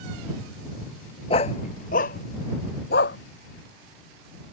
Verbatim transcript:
(no speech)